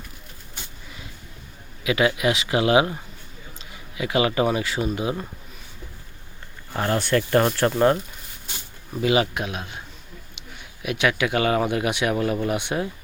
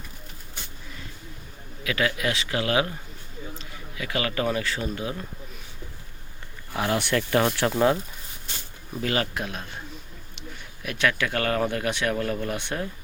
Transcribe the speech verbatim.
এটা ash colour, এই কালারটা অনেক সুন্দর। আর আছে একটা হচ্ছে আপনার ব্ল্যাক কালার। এই চারটে কালার আমাদের কাছে অ্যাভেলেবল আছে।